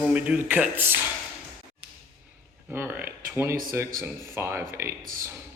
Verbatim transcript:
when we do the cuts. All right, twenty-six and five eighths.